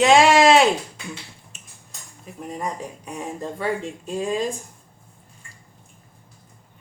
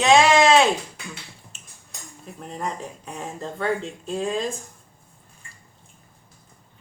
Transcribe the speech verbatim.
Yay! Take me in that bit. And the verdict is